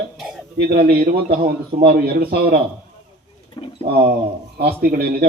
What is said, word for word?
ಇದರಲ್ಲಿ ಇರುವಂತಹ ಒಂದು ಸುಮಾರು ಎರಡು ಸಾವಿರ ಆಸ್ತಿಗಳೇನಿದೆ